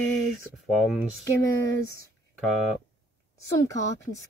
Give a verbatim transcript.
Swans. Skimmers. Carp. Some carp and